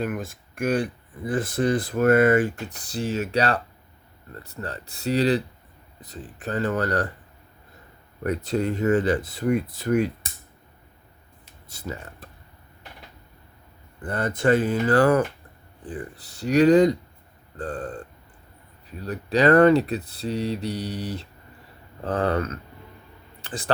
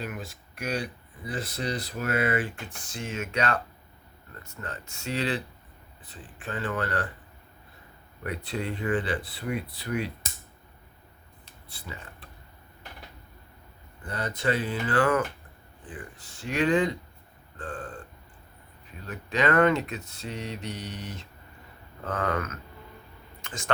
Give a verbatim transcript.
was good. This is where you could see a gap that's not seated, so you kind of want to wait till you hear that sweet, sweet snap. That's how you know you're seated. The, if you look down, you could see the um,